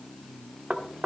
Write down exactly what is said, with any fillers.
(no speech)